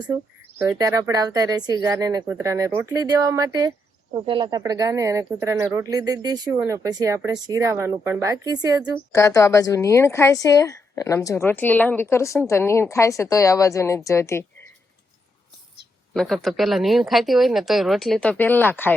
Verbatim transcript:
છું તો અત્યારે આપણે આવતા રહે છીએ ગાને અને કૂતરાને રોટલી દેવા માટે. તો પેલા તો આપણે ગાને અને કૂતરાને રોટલી દઈ દઈશું અને પછી આપણે શીરાવાનું પણ બાકી છે હજુ. કા તો આ બાજુ નીણ ખાય છે અને આમ જો રોટલી લાંબી કરશું ને તો નીણ ખાય છે તોય આ બાજુ નથી જોતી. નકર તો પેલા નીણ ખાતી હોય ને તોય રોટલી તો પેલા ખાય.